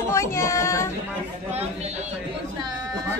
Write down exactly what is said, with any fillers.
semuanya.